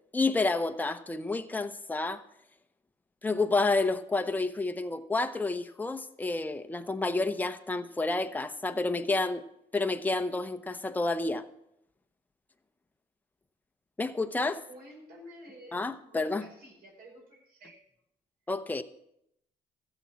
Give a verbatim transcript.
hiperagotada, estoy muy cansada, preocupada de los cuatro hijos. Yo tengo cuatro hijos, eh, las dos mayores ya están fuera de casa, pero me quedan, pero me quedan dos en casa todavía. ¿Me escuchas? Cuéntame de eso. Ah, perdón. Ah, sí, ya te digo perfecto. Ok.